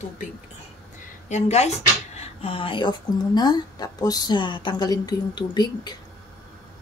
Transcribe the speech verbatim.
tubig. Yan guys. Uh, i-off ko muna. Tapos, uh, tanggalin ko yung tubig.